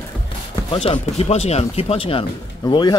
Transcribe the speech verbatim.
Punch at him. Keep punching at him. Keep punching at him. And roll your head.